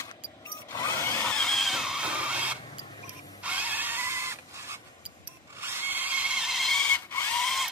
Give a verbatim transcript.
(no speech)